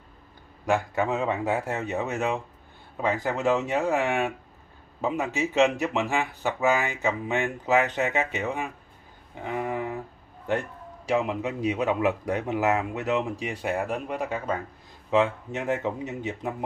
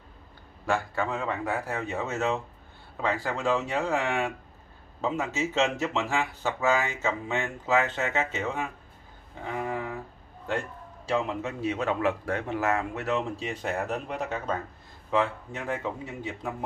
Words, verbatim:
Rồi, cảm ơn các bạn đã theo dõi video. Các bạn xem video nhớ uh, bấm đăng ký kênh giúp mình ha, subscribe, comment, like, share các kiểu ha, uh, để cho mình có nhiều cái động lực để mình làm video, mình chia sẻ đến với tất cả các bạn. Rồi, nhân đây cũng nhân dịp năm